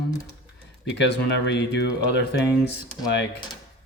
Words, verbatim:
because whenever you do other things like